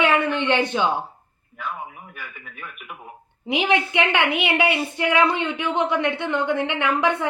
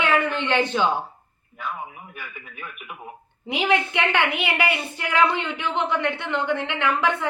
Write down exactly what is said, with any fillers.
വിചാരിച്ചോ? നീ വെക്കണ്ട, നീ എന്റെ ഇൻസ്റ്റാഗ്രാമും യൂട്യൂബും ഒക്കെ ഒന്ന് എടുത്ത് നോക്ക്. നിന്റെ നമ്പർ